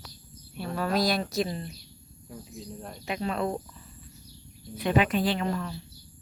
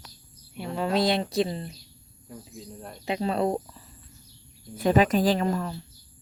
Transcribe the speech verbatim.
เห็นบ่มียังกินตักมาอุใส่ผักขะแยงกับหอม